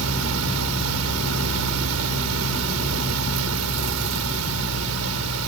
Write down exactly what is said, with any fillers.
(no speech)